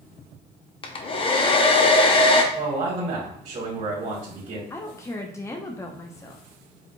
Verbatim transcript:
Oh, I have a map showing where I want to begin. I don't care a damn about myself.